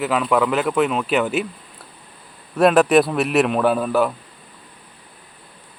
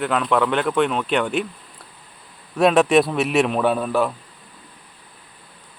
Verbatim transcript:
കാണും, പറമ്പിലൊക്കെ പോയി നോക്കിയാൽ മതി. ഇത് കണ്ട അത്യാവശ്യം വലിയൊരു മൂടാണ് കണ്ടോ.